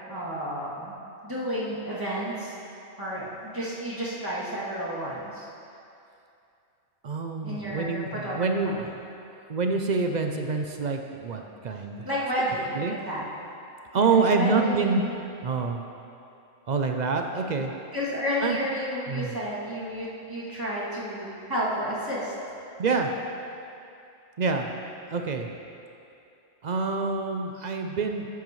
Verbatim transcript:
uh, doing events, or just you just try several ones in Um, your when you when you photography? when you say events, events like what kind? Like wedding, like Really? that. Oh, Events, I've not wedding. been. Oh, oh, like that. Okay. Because I. earlier you, you Mm. said you, you you tried to help or assist. Yeah, yeah. Okay. Um, I've been.